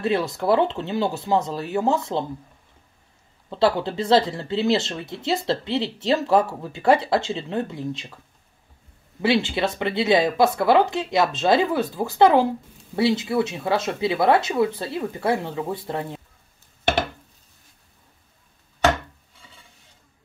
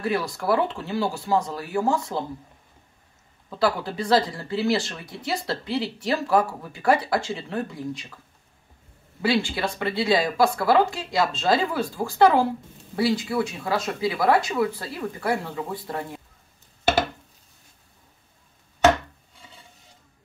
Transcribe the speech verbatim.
Нагрела сковородку, немного смазала ее маслом. Вот так вот обязательно перемешивайте тесто перед тем, как выпекать очередной блинчик. Блинчики распределяю по сковородке и обжариваю с двух сторон. Блинчики очень хорошо переворачиваются и выпекаем на другой стороне.